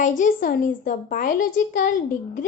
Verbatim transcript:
Digestion is the biological degradation